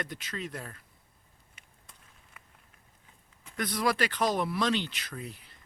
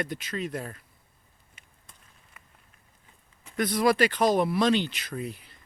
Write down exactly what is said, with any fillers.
the tree there. This is what they call a money tree.